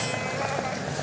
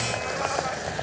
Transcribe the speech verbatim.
(no speech)